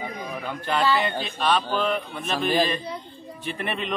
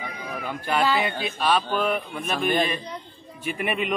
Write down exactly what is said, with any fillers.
और हम चाहते हैं कि आप मतलब जितने भी लोग